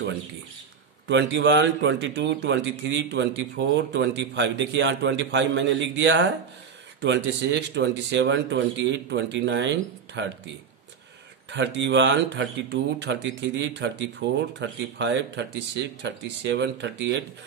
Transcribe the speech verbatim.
Twenty, twenty one, twenty two, twenty three, twenty four, twenty five. देखिए यहाँ twenty five मैंने लिख दिया है, twenty six, twenty seven, twenty eight, twenty nine, thirty, thirty one, thirty two, thirty three, thirty four, thirty five, thirty six, thirty seven, thirty eight,